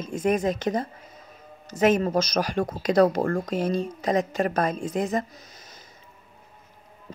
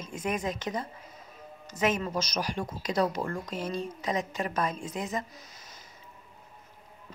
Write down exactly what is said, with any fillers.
الازازه كده زي ما بشرح لكم كده وبقول لكم، يعني تلات ارباع الازازه